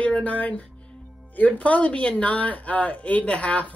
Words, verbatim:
eight or a nine. It would probably be a nine, uh, eight and a half